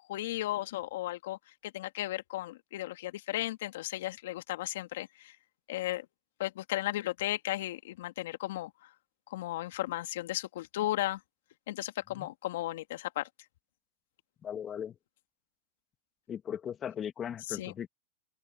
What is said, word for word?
judíos o, o algo que tenga que ver con ideologías diferentes. Entonces a ella le gustaba siempre eh, pues buscar en las bibliotecas y, y mantener como, como información de su cultura. Entonces fue como, como bonita esa parte. Vale, vale. ¿Y por qué esta película en Sí. específico?